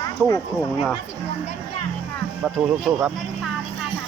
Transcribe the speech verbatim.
ถูกถูกนะปลาทูถูกๆครับ